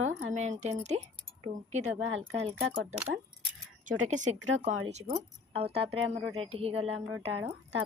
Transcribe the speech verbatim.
आम एमती टुंकी दबा हल्का हल्का करदबा जोटा कि शीघ्र कली आउे रेडी हो गला डाल